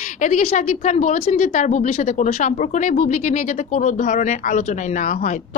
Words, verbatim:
এদিকে শাকিব খান বলেছেন যে তার বুবলির সাথে কোনো সম্পর্ক নেই, বুবলিকে নিয়ে যাতে কোনো ধরনের আলোচনায় না হয়।